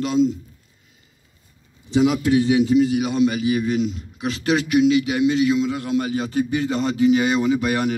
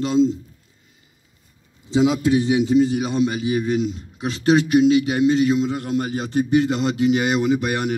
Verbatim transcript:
Cenab Prezidentimiz İlham Aliyev'in kırk dört günlük demir yumruk ameliyatı bir daha dünyaya onu beyan